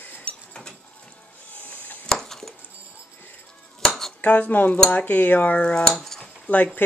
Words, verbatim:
Cosmo and Blackie are uh, like